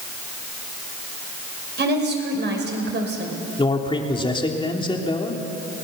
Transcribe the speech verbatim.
Kenneth scrutinized him closely. Nor prepossessing then, said Bella?